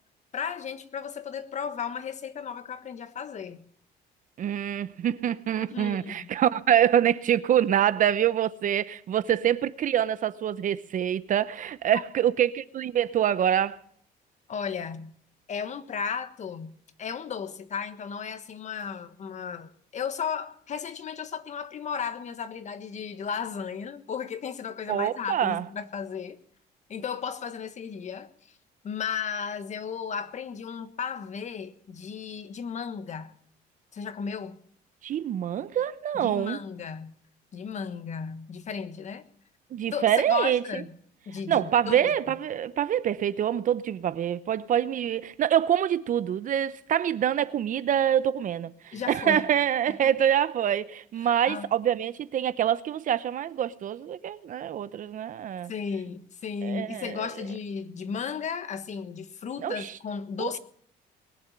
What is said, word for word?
Pra gente, pra você poder provar uma receita nova que eu aprendi a fazer. Hum. Hum. Eu nem digo nada, viu? Você, você sempre criando essas suas receitas. É, o que que tu inventou agora? Olha, é um prato, é um doce, tá? Então não é assim uma, uma... Eu só, recentemente eu só tenho aprimorado minhas habilidades de, de lasanha, porque tem sido a coisa mais Opa! rápida assim, pra fazer. Então eu posso fazer nesse dia. Mas eu aprendi um pavê de, de manga. Você já comeu? De manga? De Não. manga. De manga. Diferente, né? Tu- Você Diferente. gosta de, de Não, pavê, doce? pavê, pavê é perfeito. Eu amo todo tipo de pavê. Pode, pode me. Não, eu como de tudo. Se tá me dando é comida, eu tô comendo. Já foi. Então já foi. Mas, Ah, obviamente, tem aquelas que você acha mais gostoso do que, né, outras, né? sim, sim. E você gosta É... de, de manga, assim, de frutas Oxi, com doce?